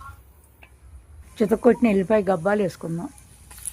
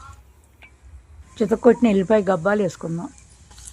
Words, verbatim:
చితకొట్టిన ఎల్లిపాయ గబ్బాలు వేసుకుందాం.